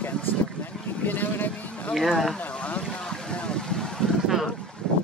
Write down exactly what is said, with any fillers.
against them. You know what I mean? Oh, yeah. No, I'm not. No.